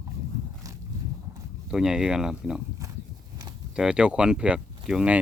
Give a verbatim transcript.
ตัวใหญ่กันแล้วพี่น้องเจอเจ้าขวัญเผือกอยู่ใน